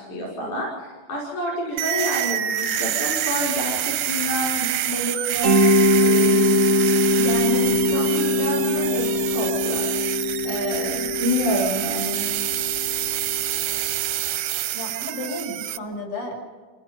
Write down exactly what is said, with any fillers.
başlıyor falan. Aslında orada güzel ilerliyor bu hissiyatım. Sonra gerçekten gitmeli. Yani çok güzel bir değişik oldu. Ee, bilmiyorum yani. Ya ama benim sahnede